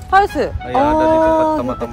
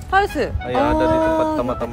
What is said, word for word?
haus. Oh, ya, oh, ada di tempat teman-teman.